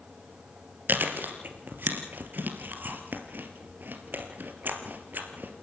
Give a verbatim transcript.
(no speech)